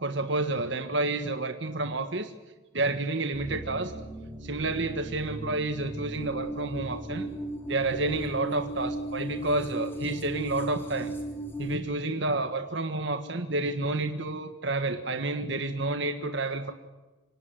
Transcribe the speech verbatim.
For suppose uh, the employee is uh, working from office, they are giving a limited task. Similarly, if the same employee is uh, choosing the work from home option, they are assigning a lot of tasks. Why? Because uh, he is saving a lot of time. If he is choosing the work from home option, there is no need to travel. I mean, there is no need to travel from